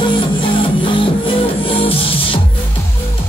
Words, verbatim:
(no speech)